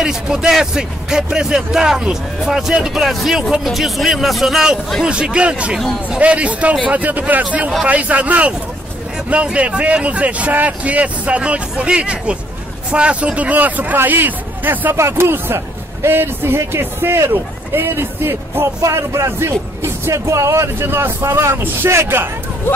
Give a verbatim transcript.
eles pudessem representar-nos, fazendo o Brasil, como diz o hino nacional, um gigante. Eles estão fazendo o Brasil um país anão. Não devemos deixar que esses anões políticos façam do nosso país essa bagunça. Eles se enriqueceram, eles se roubaram o Brasil e chegou a hora de nós falarmos: chega!